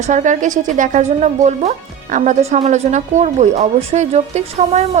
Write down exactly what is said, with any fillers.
সরকারকে সেটি দেখার জন্য বলবো। আমরা তো সমালোচনা করবই, অবশ্যই যৌক্তিক সময়ের